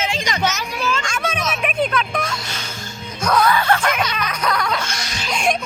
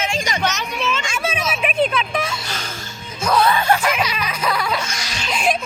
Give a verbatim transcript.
আবার আবার দেখি কত